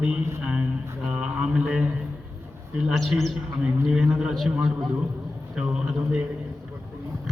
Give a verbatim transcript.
and ಆಮೇಲೆ ಇಲ್ಲಿ achieve I mean ನೀವೇನಾದರೂ ಅಚೀವ್ ಮಾಡ್ಬೋದು. ಸೊ ಅದೊಂದೇ